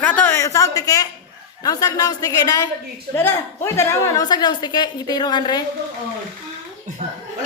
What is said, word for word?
Kato, usag tike. Nausag na usag tike, dai. Dada, hoy tanawa, nausag na usag tike. Gitirong Andre.